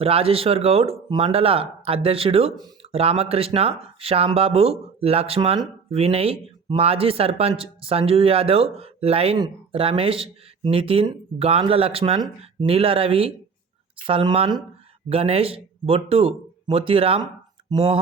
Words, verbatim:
రాజేశ్వర్ గౌడ్ మండల అధ్యక్షుడు, రామకృష్ణ, శ్యాంబాబు, లక్ష్మణ్, వినయ్, మాజీ సర్పంచ్ సంజీవ్ యాదవ్, లైన్ రమేష్, నితిన్, గాండ్ల లక్ష్మణ్, నీల రవి, సల్మాన్, గణేష్, బొట్టు, మోతీరామ్, మోహన్.